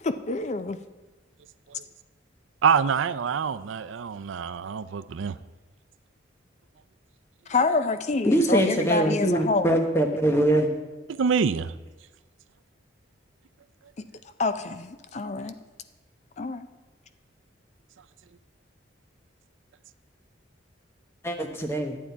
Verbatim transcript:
Ah, no, I ain't. I don't. I don't. No, I don't fuck with them. Her or her kids? You said today as a whole. Look at me. Okay. All right. All right. Today.